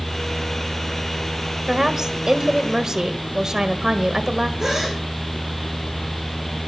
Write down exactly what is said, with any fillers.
Perhaps infinite mercy will shine upon you at the last.